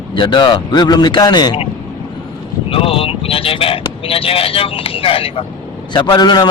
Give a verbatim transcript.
Jodoh. Wih, belum nikah nih? Belum, punya cewek, punya cewek aja enggak nih, Bang. Siapa dulu nama